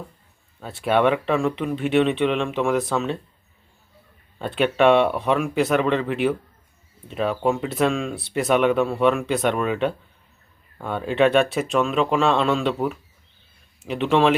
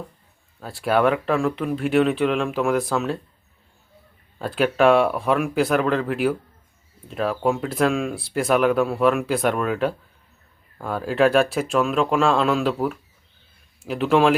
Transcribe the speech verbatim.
আজকে আবার একটা নতুন ভিডিও নিয়ে চলে এলাম তোমাদের সামনে। আজকে একটা হর্ন প্রেসার বোর্ডের ভিডিও, যেটা কম্পিটিশান স্পেশাল একদম হর্ন প্রেসার বোর্ড এটা। আর এটা যাচ্ছে চন্দ্রকোনা আনন্দপুর। এই দুটো মালিক